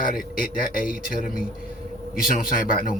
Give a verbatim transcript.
at that age telling me, you see what I'm saying, about no